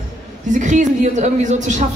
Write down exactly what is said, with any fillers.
diese Krisen, die uns irgendwie so zu schaffen